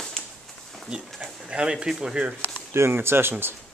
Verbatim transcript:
How many people are here doing concessions?